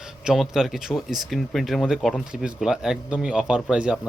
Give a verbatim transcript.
চমৎকার কিছু স্ক্রিন প্রিন্টের মধ্যে কটন থ্রি পিসগুলো একদমই অফার প্রাইজে আপনার